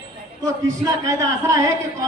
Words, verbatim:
तो तिसरा कायदा असा आहे की